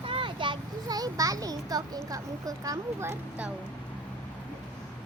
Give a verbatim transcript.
Tak, jadi saya baling stokin kat muka kamu baru tahu.